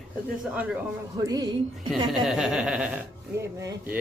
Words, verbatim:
Cause this is an Under Armour hoodie. Yeah, man. Yeah.